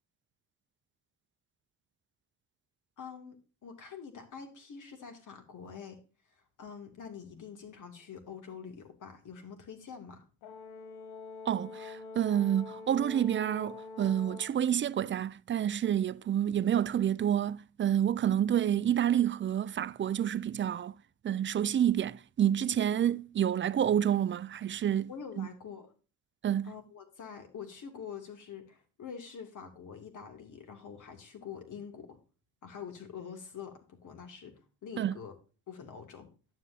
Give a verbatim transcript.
嗯，我看你的 I P 是在法国诶，嗯，那你一定经常去欧洲旅游吧？有什么推荐吗？哦，嗯，欧洲这边儿，嗯，我去过一些国家，但是也不也没有特别多。嗯，我可能对意大利和法国就是比较嗯熟悉一点。你之前有来过欧洲了吗？还是我有来过，嗯呃，我在我去过就是瑞士、法国、意大利，然后我还去过英国，然后还有就是俄罗斯了，不过那是另一嗯个部分的欧洲。